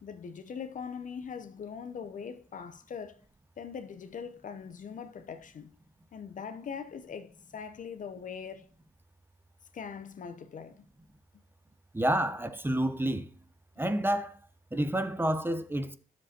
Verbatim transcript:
The digital economy has grown the way faster than the digital consumer protection, and that gap is exactly the where scams multiplied. Yeah, absolutely. And the refund process it's